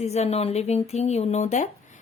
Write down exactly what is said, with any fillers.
is a non-living thing, you know that.